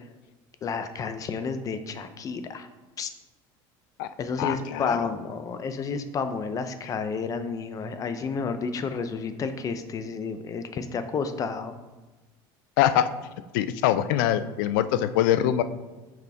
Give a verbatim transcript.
las canciones de Shakira. Eso sí Ah, es pa, claro. mo- eso sí es pa mover las caderas, mijo. Ahí sí, mejor dicho, resucita el que esté, el que esté acostado. Sí, está buena. El muerto se fue de rumba.